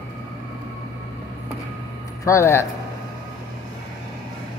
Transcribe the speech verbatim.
Try that.